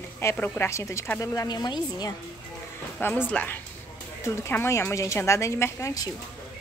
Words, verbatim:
É procurar tinta de cabelo da minha mãezinha. Vamos lá. Tudo que amanhã, gente, andar dentro de mercantil.